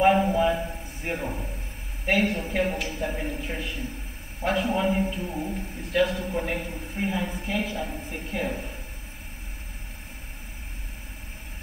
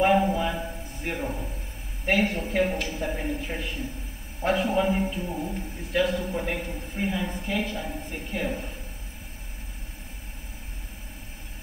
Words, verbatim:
one one zero. There is okay for interpenetration. What you only do is just to connect to freehand sketch and it's a curve.